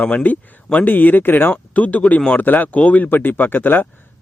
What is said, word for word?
வண்டி வண்டி இருக்கிற இடம் தூத்துக்குடி மாவட்டத்தில் கோவில்பட்டி பக்கத்தில்